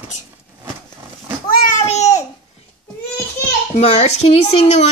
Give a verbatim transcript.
What are we in? Mars, can you sing the one?